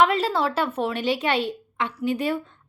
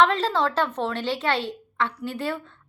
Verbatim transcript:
അവളുടെ നോട്ടം ഫോണിലേക്കായി. അഗ്നിദേവ്